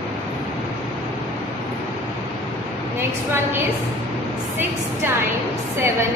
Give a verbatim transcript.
Next one is six times seven